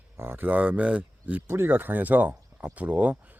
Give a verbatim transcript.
아, 그 다음에 이 뿌리가 강해서 앞으로